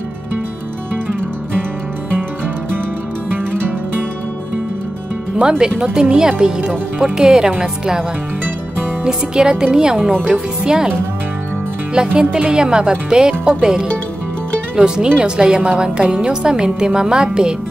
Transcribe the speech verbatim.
Mambet no tenía apellido porque era una esclava. Ni siquiera tenía un nombre oficial. La gente le llamaba Bet o Betty. Los niños la llamaban cariñosamente Mamá Bet.